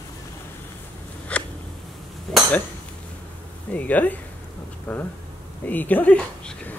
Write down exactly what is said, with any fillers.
There you go. There you go. Looks better. There you go.